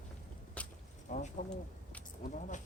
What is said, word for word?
아, 선우 오늘 하나